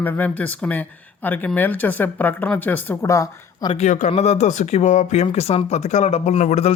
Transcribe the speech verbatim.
నిర్ణయం తీసుకుని వారికి మేలు చేసే ప్రకటన చేస్తూ కూడా వారికి యొక్క అన్నదాత సుఖీభవ, పిఎం కిసాన్ పథకాల డబ్బులను విడుదల